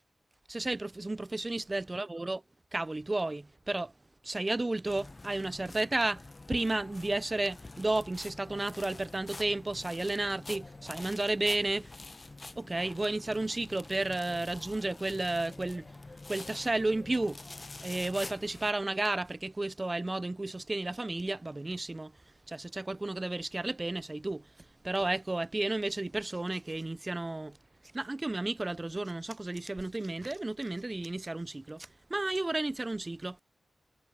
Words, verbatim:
Se sei il prof- un professionista del tuo lavoro, cavoli tuoi, però sei adulto, hai una certa età, prima di essere doping sei stato natural per tanto tempo, sai allenarti, sai mangiare bene, ok, vuoi iniziare un ciclo per eh, raggiungere quel, quel, quel tassello in più e vuoi partecipare a una gara perché questo è il modo in cui sostieni la famiglia, va benissimo. Cioè, se c'è qualcuno che deve rischiare le pene, sei tu. Però ecco, è pieno invece di persone che iniziano. No, anche un mio amico l'altro giorno, non so cosa gli sia venuto in mente, è venuto in mente di iniziare un ciclo. Ma io vorrei iniziare un ciclo.